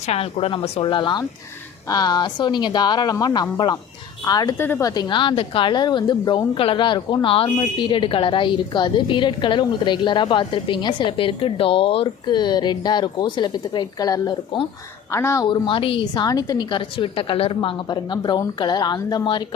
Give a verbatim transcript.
Channel கூட நம்ம சொல்லலாம். ஸோ நீங்கள் தாராளமாக நம்பலாம். அடுத்தது பார்த்திங்கன்னா அந்த கலர் வந்து ப்ரௌன் கலராக இருக்கும், நார்மல் பீரியட் கலராக இருக்காது. பீரியட் கலர் உங்களுக்கு ரெகுலராக பார்த்துருப்பீங்க, சில பேருக்கு டார்க்கு ரெட்டாக இருக்கும், சில பேருக்கு ரெட் கலரில் இருக்கும். ஆனால் ஒரு மாதிரி சாணி தண்ணி கரைச்சி விட்ட கலர்மாங்க பாருங்கள், ப்ரௌன் கலர், அந்த மாதிரி